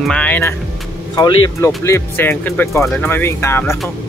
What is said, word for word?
ไม้นะเขารีบหลบรีบแซงขึ้นไปก่อนเลยนะไม่วิ่งตามแล้ว